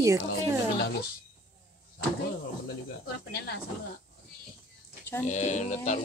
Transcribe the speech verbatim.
Iya kan. Halus. Sama kalau pernah juga. Kurang pernah lah sama. Cantik.